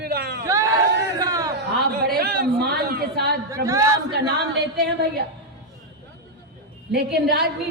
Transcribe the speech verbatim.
आप बड़े सम्मान के साथ प्रभु राम का नाम लेते हैं भैया, लेकिन राजनीति